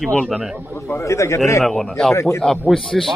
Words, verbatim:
η βόλτα, ναι. Κοίτα, γιατρέ, δεν είναι αγώνα. Από, από εσείς